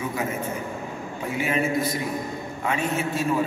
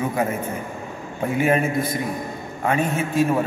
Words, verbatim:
सुरू करायचं आहे, पहिली आणि दुसरी आणि हे तीन वर्ष